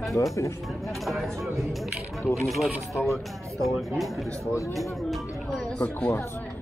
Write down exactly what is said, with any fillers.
Да, конечно. Это вот называется сталагмит или сталактит, как кварц.